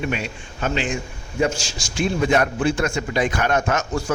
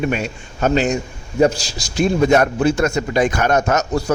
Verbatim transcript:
में हमने जब स्टील बाजार बुरी तरह से पिटाई खा रहा था उस